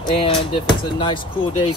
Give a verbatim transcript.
And if it's a nice cool day